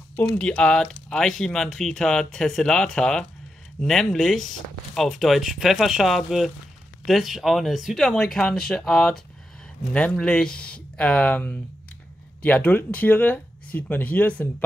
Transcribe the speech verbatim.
um die Art Archimandrita tessellata, nämlich auf Deutsch Pfefferschabe. Das ist auch eine südamerikanische Art, nämlich ähm, die adulten Tiere, sieht man hier, sind